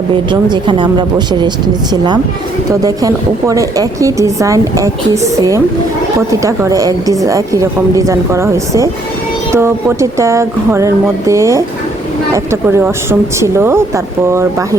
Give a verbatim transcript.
Bedroom যেখানে আমরা বসে রেস্ট নিচ্ছিলাম। তো দেখেন উপরে একই ডিজাইন, একই সেম, প্রতিটা করে এক ডিজাইন একই রকম ডিজাইন করা হয়েছে। তো প্রতিটা ঘরের মধ্যে একটা করে ওয়াশরুম ছিল, তারপর বাহির